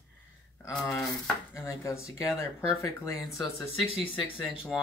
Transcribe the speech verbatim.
Um, and it goes together perfectly. And so it's a sixty-six inch long